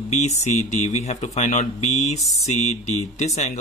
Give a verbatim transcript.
B C D. We have to find out B C D. This angle